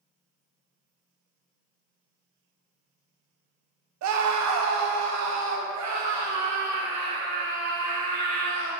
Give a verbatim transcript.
(no speech)